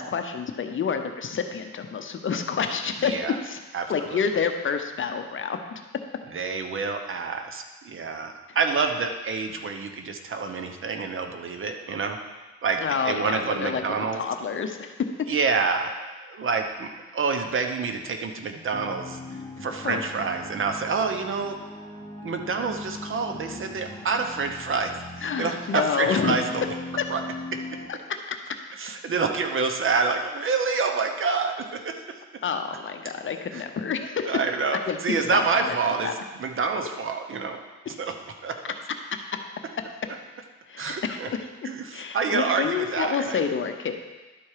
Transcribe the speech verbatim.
questions, but you are the recipient of most of those questions. Yeah, absolutely. Like you're their first battleground. They will ask. Yeah. I love the age where you could just tell them anything and they'll believe it, you know? Like Oh, they want to yeah, go to they're like little McDonald's. toddlers. Yeah. Like, oh, he's begging me to take him to McDonald's for French fries. And I'll say, oh, you know, McDonald's just called. They said they're out of French fries. They don't have French No. fries no more. Right. And then I'll get real sad. Like, really? Oh my God. Oh my God, I could never. I know. I could See, it's not my never do fault. It's that. McDonald's fault, you know. So, how you gonna We argue with always that, will right? say to our kids,